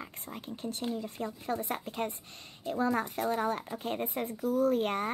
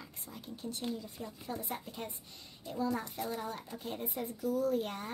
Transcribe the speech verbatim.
so I can continue to fill, fill this up because it will not fill it all up. Okay, this says Ghoulia.